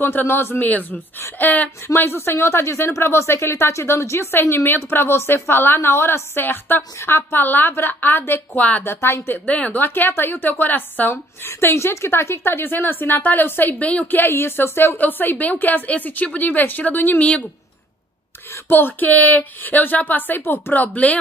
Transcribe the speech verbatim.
contra nós mesmos. É, mas o Senhor tá dizendo para você que Ele tá te dando discernimento para você falar na hora certa a palavra adequada, tá entendendo? Aquieta aí o teu coração. Tem gente que tá aqui que tá dizendo assim, Natália, eu sei bem o que é isso, eu sei, eu sei bem o que é esse tipo de investida do inimigo. Porque eu já passei por problemas